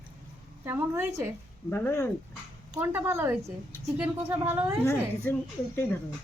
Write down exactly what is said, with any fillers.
কেমন হয়েছে? ভালো হয়েছে। কোনটা ভালো হয়েছে? চিকেন কষা ভালো হয়েছে? চিকেন ভালো হয়েছে।